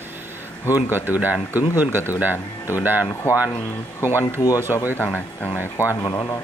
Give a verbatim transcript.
hơn cả tử đàn, cứng hơn cả tử đàn. Tử đàn khoan không ăn thua so với cái thằng này. Thằng này khoan của nó nó